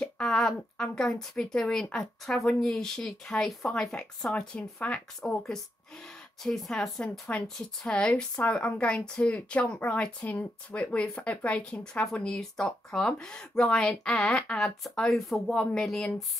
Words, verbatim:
um, I'm going to be doing a Travel News U K five Exciting Facts August two thousand twenty-two. So I'm going to jump right into it with uh, breaking travel news dot com. Ryanair adds over one million